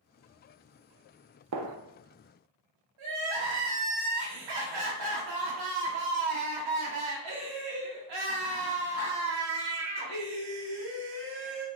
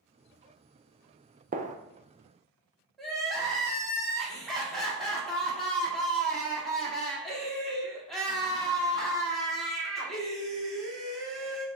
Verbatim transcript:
(no speech)